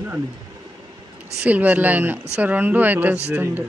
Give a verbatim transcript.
Silver line so రెండు అయితే వస్తుంది.